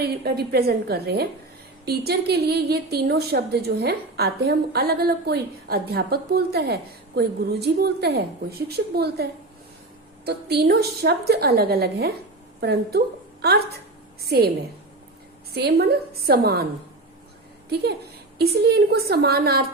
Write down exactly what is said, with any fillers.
Represent कर रहे हैं। टीचर के लिए ये तीनों शब्द जो हैं आते हैं, हम अलग अलग, कोई अध्यापक बोलता है, कोई गुरुजी बोलता है, कोई शिक्षक बोलता है। तो तीनों शब्द अलग अलग हैं परंतु अर्थ सेम है। सेम है ना, समान, ठीक है, इसलिए इनको समानार्थी